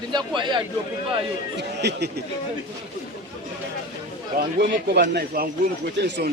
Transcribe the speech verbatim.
Njakuwa airdrop bayo. Wangwe muko banai, wangwe muko tension.